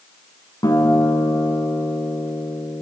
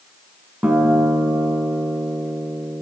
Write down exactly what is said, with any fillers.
(no speech)